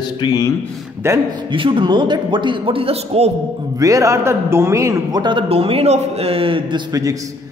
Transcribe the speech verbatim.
stream, then you should know that what is what is the scope, where are the domain, what are the domain of uh, this physics.